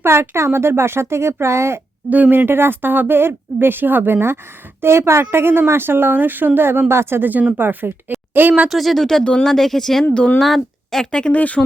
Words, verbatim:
পার্কটা আমাদের বাসা থেকে প্রায় দুই মিনিটের রাস্তা হবে, এর বেশি হবে না। তো এই পার্কটা কিন্তু মাশাআল্লাহ অনেক সুন্দর এবং বাচ্চাদের জন্য পারফেক্ট। এই মাত্র যে দুইটা দোলনা দেখেছেন, দোলনা একটা কিন্তু